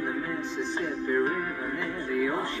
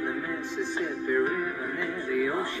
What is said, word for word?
Mississippi River near the ocean.